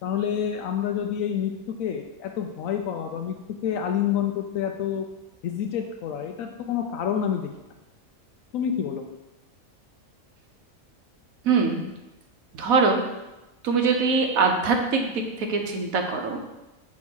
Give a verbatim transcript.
তাহলে আমরা যদি এই মৃত্যুকে এত ভয় পাওয়া বা মৃত্যুকে আলিঙ্গন করতে এত হেজিটেট করা, এটার তো কোনো কারণ আমি দেখি না। তুমি কি বলো? হুম ধরো তুমি যদি আধ্যাত্মিক দিক থেকে চিন্তা করো,